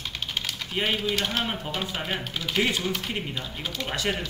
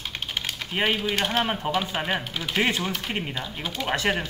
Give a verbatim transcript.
디아이브이를 하나만 더 감싸면 이건 되게 좋은 스킬입니다. 이거 꼭 아셔야 되는